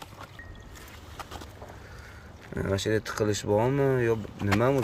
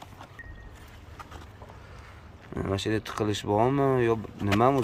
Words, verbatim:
Mana shu yerda tiqilish bormi yo nimami?